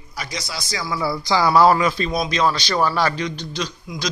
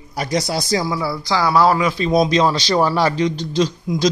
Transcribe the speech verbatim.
I guess I'll see him another time. I don't know if he won't be on the show or not. Do do do do.